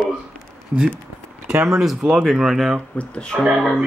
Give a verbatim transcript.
Cameron is vlogging right now with the Sean.